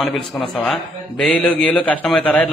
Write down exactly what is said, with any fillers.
అని పిలుచుకుని వస్తావా? బెయిలు గీలు కష్టమవుతారా?